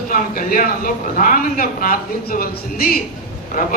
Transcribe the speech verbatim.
కళ్యాణంలో ప్రధానంగా ప్రార్థించవలసింది